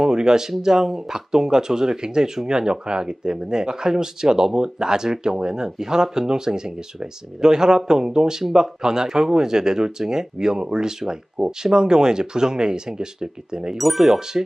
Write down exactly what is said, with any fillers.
우리가 심장 박동과 조절에 굉장히 중요한 역할을 하기 때문에 칼륨 수치가 너무 낮을 경우에는 이 혈압 변동성이 생길 수가 있습니다. 이런 혈압 변동, 심박 변화, 결국은 이제 뇌졸중의 위험을 올릴 수가 있고, 심한 경우에 이제 부정맥이 생길 수도 있기 때문에 이것도 역시